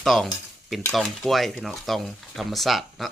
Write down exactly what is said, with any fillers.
ตองเป็นตองกล้วยพี่น้องตองธรรมชาติเนาะ